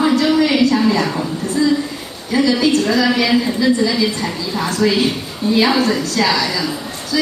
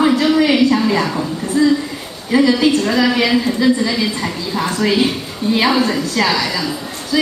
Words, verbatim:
你就会有点想俩拱。可是那个地主要在那边很认真那边踩琵琶，所以你也要忍下来这样子。